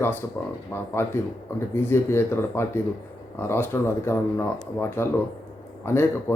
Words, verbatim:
రాష్ట్ర పార్టీలు అంటే బీజేపీ ఇతర పార్టీలు రాష్ట్రంలో అధికారంలో ఉన్న వాటిల్లో అనేక